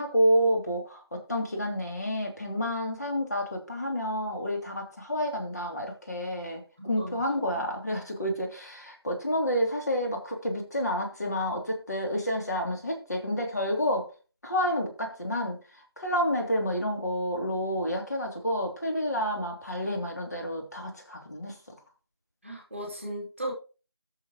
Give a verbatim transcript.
하고 뭐 어떤 기간 내에 백만 사용자 돌파하면 우리 다 같이 하와이 간다 막 이렇게 공표한 거야. 그래가지고 이제 뭐 팀원들이 사실 막 그렇게 믿지는 않았지만 어쨌든 으쌰으쌰 하면서 했지. 근데 결국 하와이는 못 갔지만 클럽메드 뭐 이런 걸로 예약해가지고 풀빌라 막 발리 막 이런 데로 다 같이 가기는 했어. 와 진짜